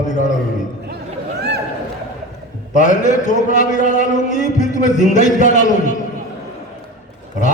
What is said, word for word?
बिगाड़ोगी, पहले चोपड़ा बिगाड़ा लूंगी, फिर तुम्हें जिंदा ही बिगाड़ा लूंगी।